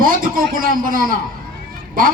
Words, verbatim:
मौत को गुलाम बनाना।